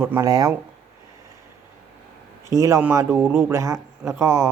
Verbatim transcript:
หมดมาแล้วทีนี้เรามาดูรูปเลยฮะแล้วก็